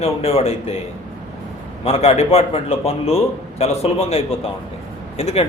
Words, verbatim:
ఉండేవాడైతే మనకు ఆ డిపార్ట్మెంట్లో పనులు చాలా సులభంగా అయిపోతూ ఉంటాయి. ఎందుకంటే